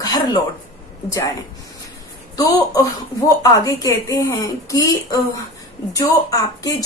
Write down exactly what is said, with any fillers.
घर लौट जाएं। तो वो आगे कहते हैं कि जो आपके